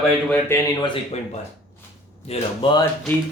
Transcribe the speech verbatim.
By two tan inverse એક point પાંચ. જોઈ લો બધી